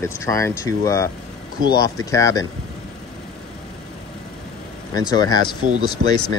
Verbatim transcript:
It's trying to uh, cool off the cabin. And so it has full displacement.